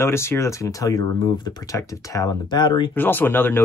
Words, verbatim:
notice here that's going to tell you to remove the protective tab on the battery. There's also another note